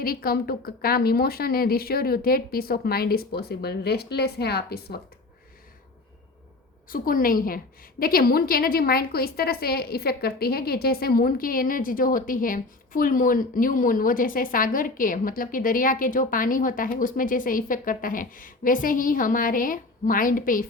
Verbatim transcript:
come to calm emotion and reassure you that peace of mind is possible. Restless है आप इस वक्त, सुकून नहीं है। देखिए मून की एनर्जी माइंड को इस तरह से इफेक्ट करती है कि जैसे मून की एनर्जी जो होती है, फुल मून, न्यू मून, वो जैसे सागर के मतलब कि दरिया के जो पानी होता है उसमें जैसे इफेक्ट करता है, वैसे ही हमारे माइंड पे